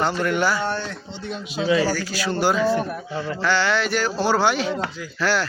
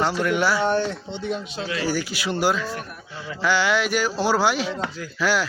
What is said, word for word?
আলহামদুলিল্লাহ অধিকাংশ। এই যে কি সুন্দর, হ্যাঁ এই যে ওমর ভাই, হ্যাঁ